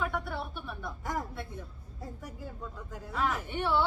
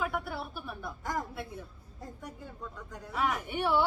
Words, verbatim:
പൊട്ടത്തരം ഓർക്കുന്നുണ്ടോ? എന്തെങ്കിലും എന്തെങ്കിലും പൊട്ടത്തരം